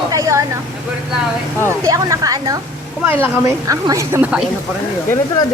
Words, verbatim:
Kayo ano? Oh. Hindi ako nakaano? Kumain lang kami. Ah, kumain lang ba kayo? Ganito lang.